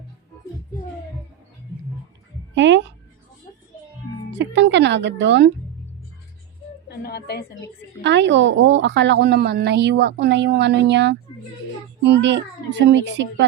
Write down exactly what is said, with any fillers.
Eh? Saktan ka na agad doon? Ano ate sa miksik? Ay, oo. Akala ko naman, nahiwa ko na yung ano niya. Hindi, sumiksik pa.